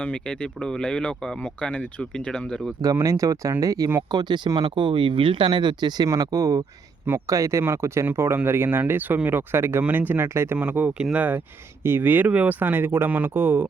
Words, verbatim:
మీకైతే ఇప్పుడు లైవ్లో ఒక మొక్క అనేది చూపించడం జరుగుతుంది, గమనించవచ్చండి. ఈ మొక్క వచ్చేసి మనకు ఈ విల్ట్ అనేది వచ్చేసి మనకు మొక్క అయితే మనకు చనిపోవడం జరిగిందండి. సో మీరు ఒకసారి గమనించినట్లయితే మనకు కింద ఈ వేరు వ్యవస్థ అనేది కూడా మనకు